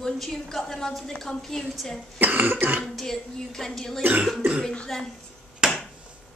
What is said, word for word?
Once you've got them onto the computer, you can, de you can delete and print them.